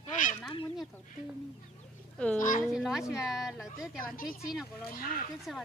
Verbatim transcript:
có là má muốn nhà thổ tư này. Ừ. Thì nói là lời tư thì bạn thấy chi nào của lời nó là tư sao